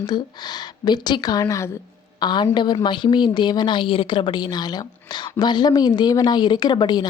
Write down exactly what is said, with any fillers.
வந்து வெற்றி காணாது. ஆண்டவர் மகிமையின் தேவனாய் இருக்கிறபடியினால, வல்லமையின் தேவனாய் இருக்கிறபடியினால